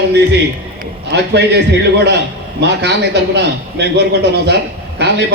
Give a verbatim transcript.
తీసి ఆక్యుపై చేసిన ఇళ్ళు కూడా మా కాలనీ తరఫున మేము కోరుకుంటున్నాం సార్. కాలనీ